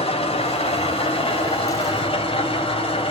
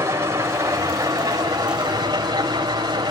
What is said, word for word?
(no speech)